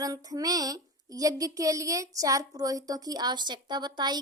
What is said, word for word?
ग्रंथ में यज्ञ के लिए चार पुरोहितों की आवश्यकता बताई